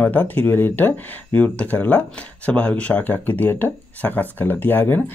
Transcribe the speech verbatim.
නැවතත් හිරු එළියට විවෘත කරලා ස්වභාවික ශාකයක් විදියට සකස් කරලා තියාගෙන